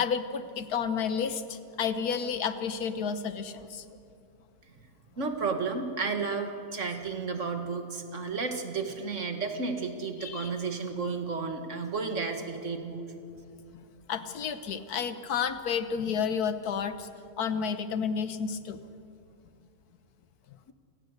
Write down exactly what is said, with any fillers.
I will put it on my list. I really appreciate your suggestions. No problem. I love chatting about books. Uh, let's defini- definitely keep the conversation going on, uh, going as we read more. Absolutely. I can't wait to hear your thoughts on my recommendations too.